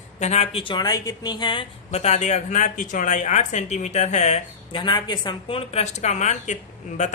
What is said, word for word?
घनाभ की चौड़ाई कितनी है, बता देगा। घनाभ की चौड़ाई आठ सेंटीमीटर है। घनाभ के संपूर्ण पृष्ठ का मान कित बता